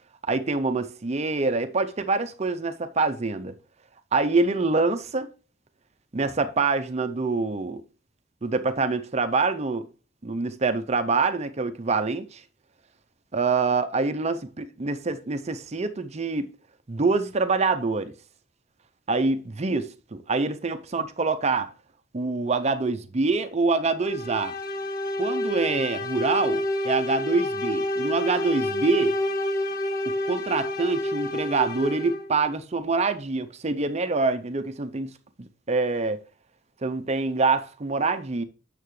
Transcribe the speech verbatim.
Aí tem uma macieira, e pode ter várias coisas nessa fazenda. Aí ele lança nessa página do, do Departamento de Trabalho, no, no Ministério do Trabalho, né, que é o equivalente. Uh, aí ele lança, necessito de doze trabalhadores. Aí, visto. Aí eles têm a opção de colocar o agá dois bê ou o agá dois á. Quando é rural, é agá dois bê. E no agá dois bê, o contratante, o empregador, ele paga a sua moradia, o que seria melhor, entendeu? Porque você não tem, é, você não tem gastos com moradia.